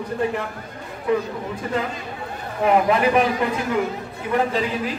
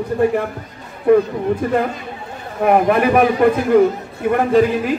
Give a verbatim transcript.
ఉచితంగా ఉచిత volleyball coaching ఇవ్వడం జరిగింది.